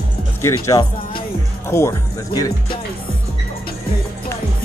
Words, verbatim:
Let's get it, y'all. Core, let's get it.